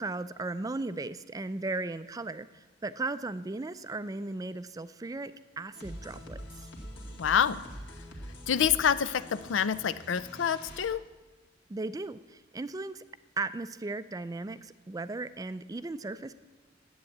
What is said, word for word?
clouds are ammonia-based and vary in color, but clouds on Venus are mainly made of sulfuric acid droplets. Wow. Do these clouds affect the planets like Earth clouds do? They do. Influence atmospheric dynamics, weather, and even surface